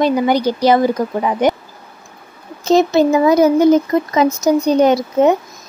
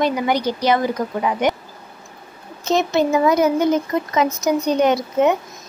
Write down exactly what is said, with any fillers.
இந்த மாதிரி கெட்டியாகவும் இருக்கக்கூடாது. ஓகே, இப்போ இந்த மாதிரி வந்து லிக்விட் கன்சிஸ்டன்சியில் இருக்குது.